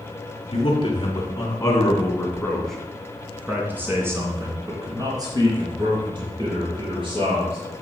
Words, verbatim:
He looked at him with unutterable reproach, tried to say something, but could not speak, and broke into bitter, bitter sobs.